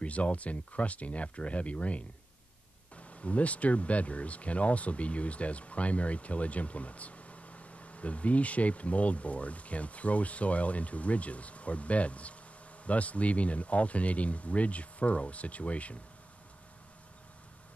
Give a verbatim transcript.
results in crusting after a heavy rain. Lister bedders can also be used as primary tillage implements. The V-shaped mold board can throw soil into ridges or beds, thus leaving an alternating ridge-furrow situation.